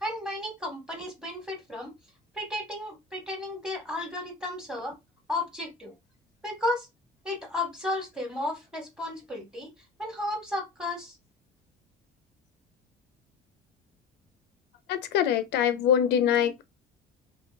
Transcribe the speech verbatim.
And many companies benefit from pretending pretending their algorithms are objective because it absolves them of responsibility when harms occurs. That's correct. I won't deny